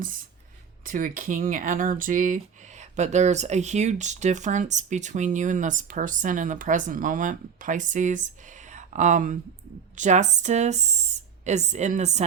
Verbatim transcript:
to a king energy. But there's a huge difference between you and this person in the present moment, Pisces. Um, justice is in the center.